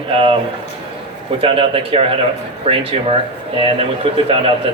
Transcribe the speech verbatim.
Um, we found out that Kiara had a brain tumor, and then we quickly found out that